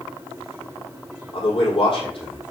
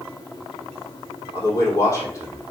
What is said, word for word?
On the way to Washington,